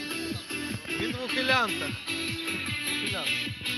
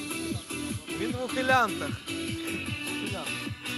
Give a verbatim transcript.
Він в ухилянтах.